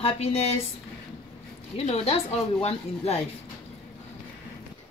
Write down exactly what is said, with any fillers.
happiness. You know, that's all we want in life.